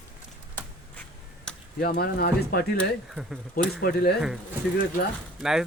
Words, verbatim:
ये हमारा नागेश पाटिल है, पोलीस पाटिल है, सिगरेटला. नाही